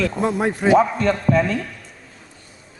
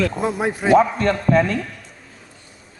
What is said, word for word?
My friend. What we are planning